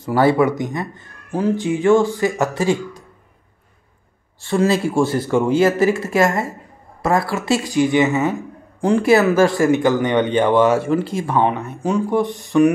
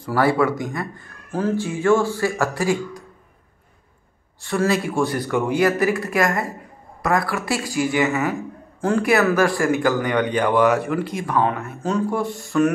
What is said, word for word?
सुनाई पड़ती हैं उन चीज़ों से अतिरिक्त सुनने की कोशिश करो। ये अतिरिक्त क्या है? प्राकृतिक चीज़ें हैं, उनके अंदर से निकलने वाली आवाज़, उनकी भावनाएं, उनको सुन